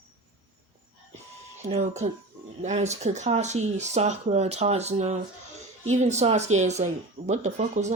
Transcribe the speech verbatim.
You know, as Kakashi, Sakura, Tajima, even Sasuke is like, what the fuck was that?